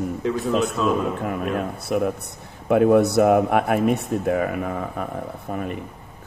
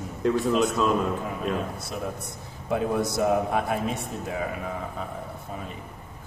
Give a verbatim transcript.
It was in Lacano. Lacano yeah. yeah. So that's, but it was um, I, I missed it there, and uh, I finally